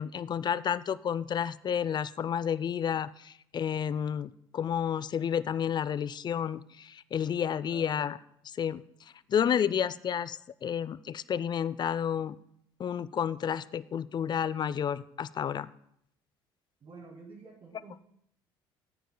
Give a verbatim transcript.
encontrar tanto contraste en las formas de vida, en cómo se vive también la religión, el día a día, sí. ¿Tú dónde dirías que has, eh, experimentado un contraste cultural mayor hasta ahora? Bueno, yo diría que en todo.